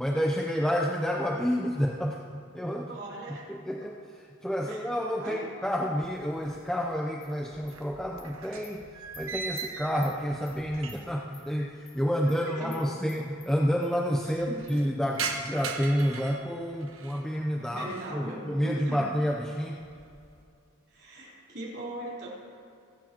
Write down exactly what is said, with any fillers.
Mas daí cheguei lá e eles me deram uma bíblia. Eu falei assim, não, não tem carro, esse carro ali que nós tínhamos colocado, não tem, mas tem esse carro aqui, essa B M W. Eu andando lá no centro, andando lá no centro de, da, de Atenas, lá com uma B M W, com medo de bater a bichinha. Que bom, então.